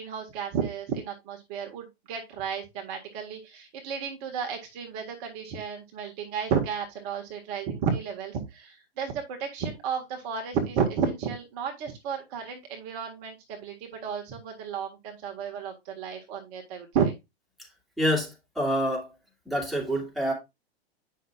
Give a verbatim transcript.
greenhouse gases in atmosphere would get rise dramatically, it leading to the extreme weather conditions, melting ice caps, and also it rising sea levels. Thus, the protection of the forest is essential not just for current environment stability but also for the long term survival of the life on Earth, I would say. Yes, uh, that's a good app